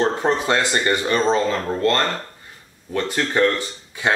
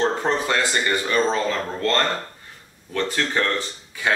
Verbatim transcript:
Pro Classic is overall number one with two coats.